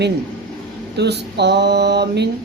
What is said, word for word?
min tusqa min